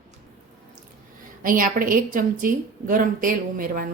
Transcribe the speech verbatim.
અહીં આપણે એક ચમચી ગરમ તેલ ઉમેરવાનું